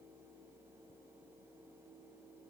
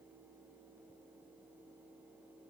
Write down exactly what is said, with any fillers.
(no speech)